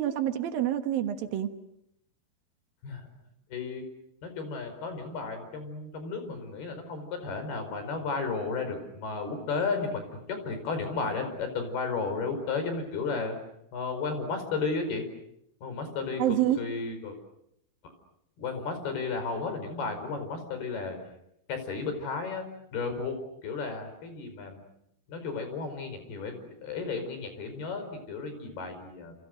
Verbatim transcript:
làm sao mà chị biết được nó là cái gì mà chị tìm? Thì nói chung là có những bài trong trong nước mà mình nghĩ là nó không có thể nào mà nó viral ra được mà quốc tế, nhưng mà thực chất thì có những bài đã đã từng viral ra quốc tế, giống như kiểu là uh, quen một Master D á chị. Quen một Master D Bài cực gì? kỳ rồi. Quen một Master D là hầu hết là những bài của Quen một Master D là ca sĩ bên Thái á, đều thuộc kiểu là cái gì mà nói chung em cũng không nghe nhạc nhiều, em ý là em nghe nhạc thì em nhớ cái kiểu là gì bài gì à,